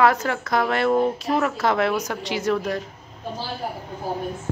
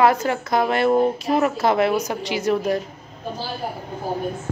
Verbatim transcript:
पास रखा हुआ है, वो क्यों रखा हुआ है वो सब चीज़ें उधर।